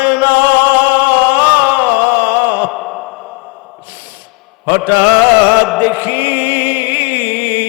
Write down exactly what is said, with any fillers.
না। হঠাৎ দেখি